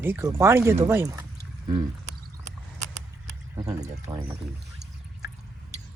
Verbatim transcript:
નીકળો પાણી જતો ભાઈ એમાં. હમ પાણી નથી.